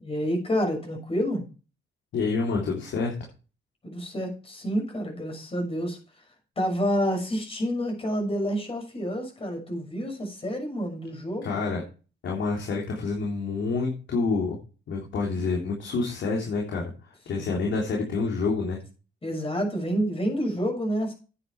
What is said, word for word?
E aí, cara, tranquilo? E aí, meu mano, tudo certo? Tudo certo, sim, cara, graças a Deus. Tava assistindo aquela The Last of Us, cara. Tu viu essa série, mano, do jogo? Cara, é uma série que tá fazendo muito, como é que pode dizer, muito sucesso, né, cara? Porque assim, além da série tem o jogo, né? Exato, vem, vem do jogo, né?